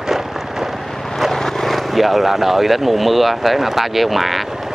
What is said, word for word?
Giờ là đợi đến mùa mưa thế là ta gieo mạ.